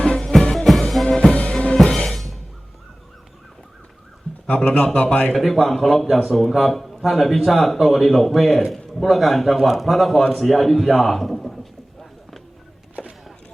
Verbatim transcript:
ครับลำดับต่อไปกันด้วยความเคารพอย่างสูงครับท่านอภิชาติโตดิโลกเวชผู้ว่าการจังหวัดพระนครศรีอยุธยา